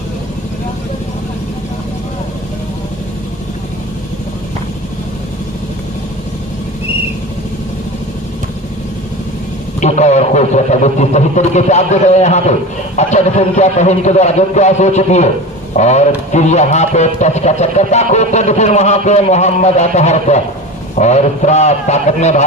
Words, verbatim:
एक और खूब रफादस्ती सही तरीके से आप देख रहे हैं यहाँ पे अच्छा डिफेंड किया फहीम के द्वारा गेंद क्रॉस हो चुकी है और फिर यहाँ पे टच का चक्कर था खूब फिर वहां पे मोहम्मद अतहर पर और इस तरह ताकत में